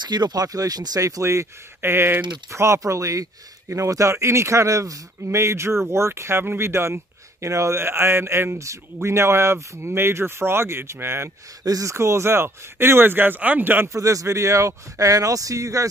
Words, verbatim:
mosquito population safely and properly, you know, without any kind of major work having to be done, you know, and, and we now have major frogage, man. This is cool as hell. Anyways, guys, I'm done for this video, and I'll see you guys